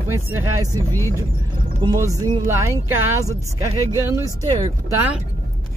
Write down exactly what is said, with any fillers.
Vou encerrar esse vídeo com o mozinho lá em casa descarregando o esterco, tá?